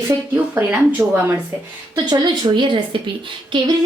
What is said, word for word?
Effective પરિણામ જોવા મળશે. તો ચલો જોઈએ રેસીપી કેવી રીતે